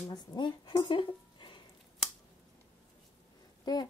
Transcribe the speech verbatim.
ますね。で